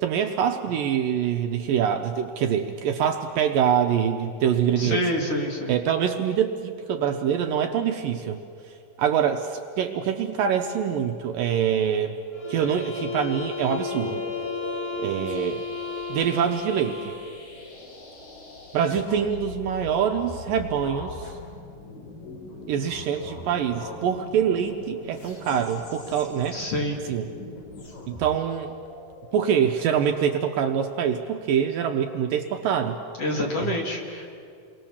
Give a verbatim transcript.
Também é fácil de, de criar, de- quer dizer, é fácil de pegar, de, de ter os ingredientes. Sim, sim, É, sim. pelo menos comida típica brasileira não é tão difícil. Agora, s- o que o que é que encarece muito? É, que eu não, que para mim é um absurdo. É, derivados de leite. O Brasil tem um dos maiores rebanhos existentes de países. Por que leite é tão caro? Por causa, né? Sim. Assim, então, por que geralmente leite é tão caro no nosso país? Porque geralmente muito é exportado. Exatamente.